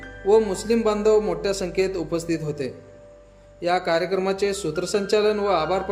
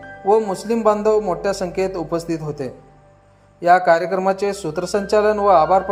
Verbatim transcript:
व मुस्लिम बांधव मोठ्या संख्येत उपस्थित होते। या कार्यक्रमाचे सूत्रसंचालन व आभार